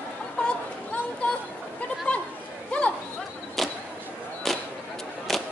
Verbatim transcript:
Empat langkah ke depan. Jalan.